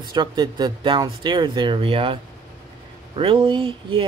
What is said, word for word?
constructed the downstairs area. Really? Yeah.